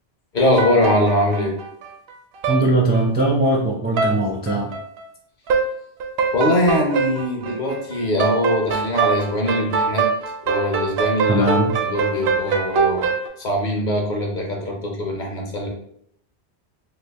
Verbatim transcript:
ايه الاخبار يا معلم؟ عامل ايه؟ الحمد لله تمام. انت اخبارك واخبار الجامعه وبتاع؟ والله يعني دلوقتي اهو داخلين على اسبوعين الامتحانات، والاسبوعين اللي تمام. دول بيبقوا صعبين بقى. كل الدكاترة بتطلب ان احنا نسلم